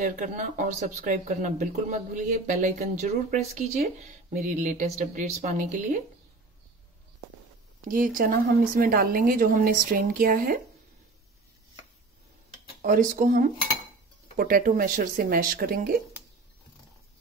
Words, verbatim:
Share करना और subscribe करना बिल्कुल मत भूलिए। बेल आइकन जरूर प्रेस कीजिए मेरी लेटेस्ट अपडेट्स पाने के लिए। ये चना हम इसमें डाल लेंगे जो हमने स्ट्रेन किया है और इसको हम पोटैटो मैशर से मैश करेंगे।